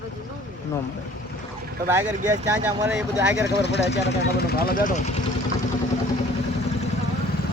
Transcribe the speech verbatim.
નો મળે તો આગળ ગેસ ક્યાં ક્યાં મળે એ બધું આગળ ખબર પડે અત્યારે કાંઈ ખબર નથી. હાલો બેઠો